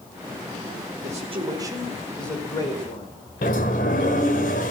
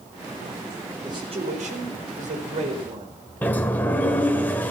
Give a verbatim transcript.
The situation is a dreaded one.